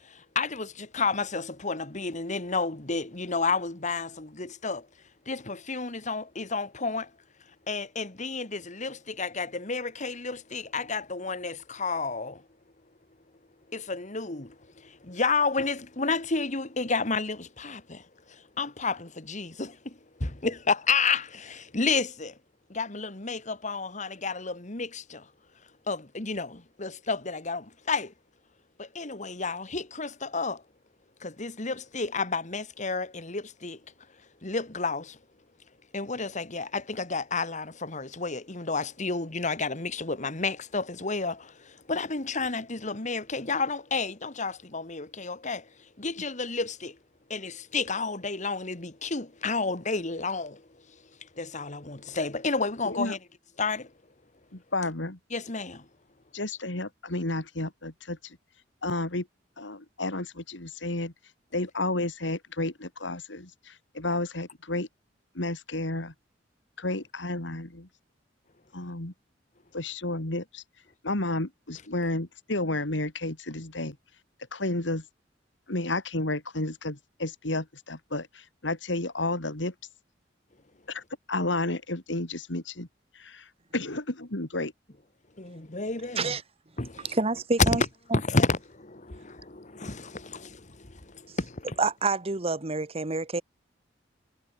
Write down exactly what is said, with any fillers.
I just was just call myself supporting a bid and didn't know that, you know, I was buying some good stuff. This perfume is on is on point. And and then this lipstick, I got the Mary Kay lipstick. I got the one that's called, it's a nude. Y'all, when it's when I tell you it got my lips popping, I'm popping for Jesus. Listen, got my little makeup on, honey. Got a little mixture of, you know, the stuff that I got on my face. But anyway, y'all, hit Krista up. Because this lipstick, I buy mascara and lipstick, lip gloss. And what else I got? I think I got eyeliner from her as well. Even though I still, you know, I got a mixture with my MAC stuff as well. But I've been trying out this little Mary Kay. Y'all don't, hey, don't y'all sleep on Mary Kay, okay? Get your little lipstick. And it stick all day long. And it be cute all day long. That's all I want to say. But anyway, we're going to go ahead and get started. Barbara. Yes, ma'am. Just to help, I mean, not to help, but to, to uh, re, um, add on to what you were saying, they've always had great lip glosses. They've always had great mascara, great eyeliners, um, for sure, lips. My mom was wearing, still wearing Mary Kay to this day. The cleansers, I mean, I can't wear the cleansers because S P F and stuff, but when I tell you all the lips, eyeliner, everything you just mentioned, great. Mm, baby. Can I speak on something? I, I do love Mary Kay. Mary Kay